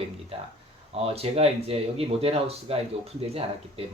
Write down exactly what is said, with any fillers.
됩니다. 어, 제가 이제 여기 모델하우스가 이제 오픈되지 않았기 때문에